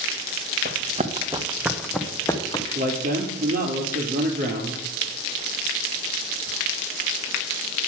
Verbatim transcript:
Like them, the Nautilus is run aground.